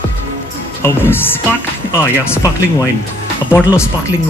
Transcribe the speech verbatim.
A spark, oh yeah, sparkling wine. A bottle of sparkling